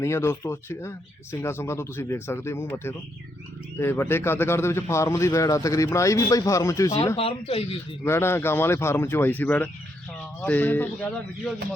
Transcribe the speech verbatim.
ਨਹੀਂ ਆ ਦੋਸਤੋ, ਸਿੰਗਾ ਸੁੰਗਾ ਤੋਂ ਤੁਸੀਂ ਵੇਖ ਸਕਦੇ ਮੂੰਹ ਮੱਥੇ ਤੋਂ। ਤੇ ਵੱਡੇ ਕੱਦ ਕਾਠ ਦੇ ਵਿੱਚ ਫਾਰਮ ਦੀ ਵੈੜ ਆ ਤਕਰੀਬਨ, ਆਈ ਵੀ ਭਾਈ ਫਾਰਮ ਚੋਂ ਹੀ ਸੀ ਨਾ, ਫਾਰਮ ਚ ਆਈ ਸੀ ਵੈੜ, ਗਾਵਾਂ ਵਾਲੇ ਫਾਰਮ ਚੋਂ ਆਈ ਸੀ ਵੈੜ। ਤੇ